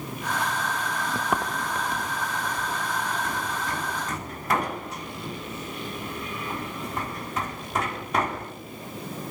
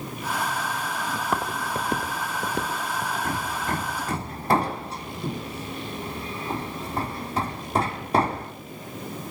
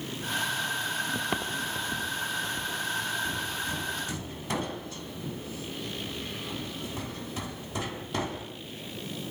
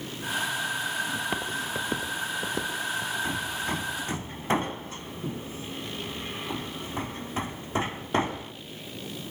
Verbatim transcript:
(no speech)